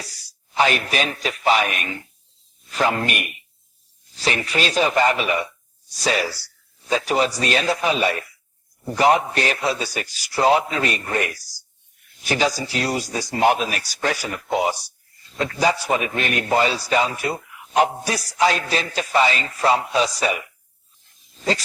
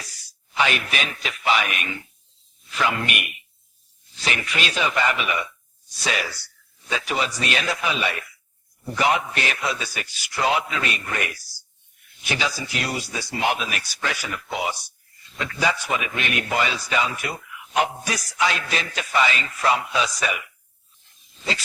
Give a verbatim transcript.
disidentifying from me. Saint Teresa of Avila says that towards the end of her life, God gave her this extraordinary grace. She doesn't use this modern expression, of course, but that's what it really boils down to, of disidentifying from herself.